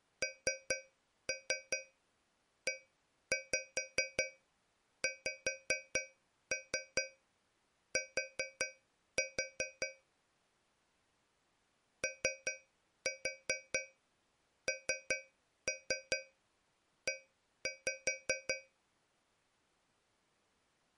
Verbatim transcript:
(no speech)